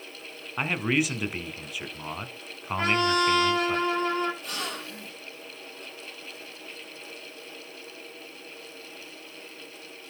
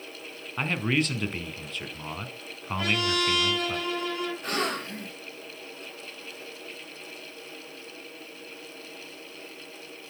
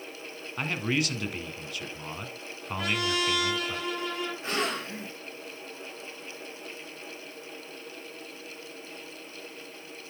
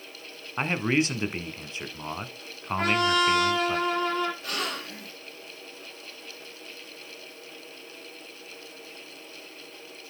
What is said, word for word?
I have reason to be, answered Maud, calming her feelings by...